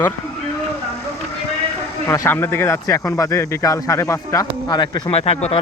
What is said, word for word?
আমরা সামনের দিকে যাচ্ছি, এখন বাজে বিকাল সাড়ে পাঁচটা, আর একটু সময় থাকবো।